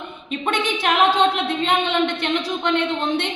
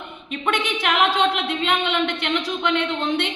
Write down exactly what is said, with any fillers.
ఇప్పటికీ చాలా చోట్ల దివ్యాంగులంటే చిన్న చూపు అనేది ఉంది.